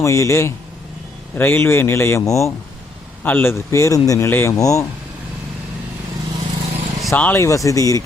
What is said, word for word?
அருகாமையிலே ரயில்வே நிலையமோ அல்லது பேருந்து நிலையமோ சாலை வசதி